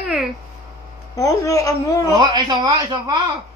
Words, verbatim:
Oh, ça va, ça va.